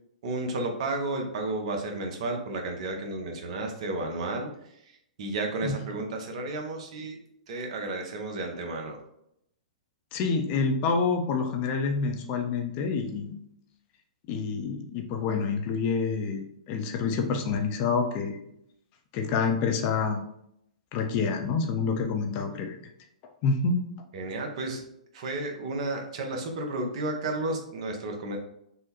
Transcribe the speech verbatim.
un solo pago, el pago va a ser mensual por la cantidad que nos mencionaste o anual. Y ya con esa Ujú. pregunta cerraríamos y te agradecemos de antemano. Sí, el pago por lo general es mensualmente y, y, y, pues bueno, incluye el servicio personalizado que, que cada empresa requiera, ¿no? Según lo que he comentado previamente. Ujú. Genial, pues fue una charla súper productiva, Carlos. Nuestros comentarios